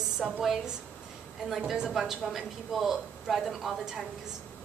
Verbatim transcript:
subways, and like there's a bunch of them, and people ride them all the time because